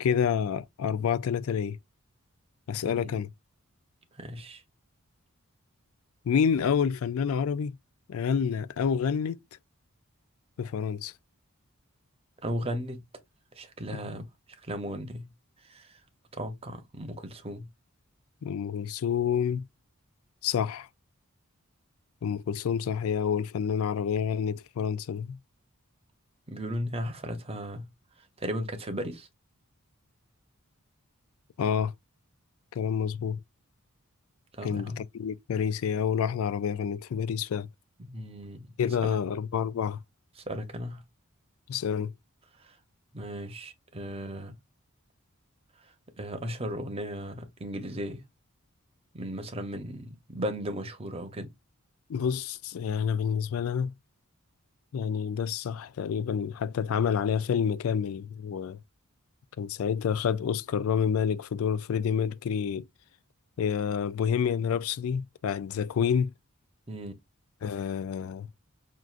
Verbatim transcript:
كده أربعة تلاتة ليا. أسألك أنا. ماشي. مين أول فنان عربي غنى أو غنت في فرنسا؟ أو غنت. شكلها شكلها مغنية. أتوقع أم كلثوم. أم كلثوم. صح. أم كلثوم صح، هي أول فنانة عربية غنت في فرنسا. بيقولوا إن هي حفلاتها تقريبا كانت في باريس. آه، كلام مظبوط. طب يا كانت عم. بتغني في باريس، هي أول واحدة عربية غنت في باريس فعلا. مم، كده أسألك أربعة أربعة. أسألك أنا. اسأل. ماشي. آه، آه، أشهر أغنية إنجليزية من مثلا من باند مشهور أو كده. بص يعني أنا بالنسبة لنا، يعني ده الصح تقريبا، حتى اتعمل عليها فيلم كامل، وكان ساعتها خد أوسكار رامي مالك في دور فريدي ميركوري. هي بوهيميان رابسودي بتاعت ذا كوين. مم. آه